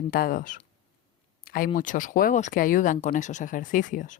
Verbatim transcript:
sentados. Hay muchos juegos que ayudan con esos ejercicios.